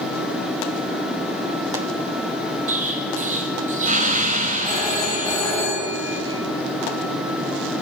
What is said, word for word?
(no speech)